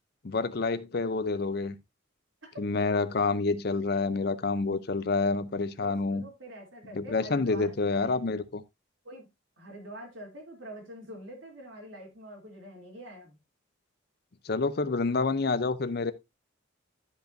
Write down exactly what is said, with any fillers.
Work life पे वो दे दोगे कि मेरा काम ये चल रहा है, मेरा काम वो चल रहा है, मैं परेशान हूँ। चलो फिर ऐसा करते हैं, डिप्रेशन दे देते हो यार आप मेरे को। कोई हरिद्वार चलते हैं, कोई प्रवचन सुन लेते हैं, फिर हमारी लाइफ में और कुछ रह नहीं गया है अब। चलो फिर वृंदावन ही आ जाओ फिर मेरे।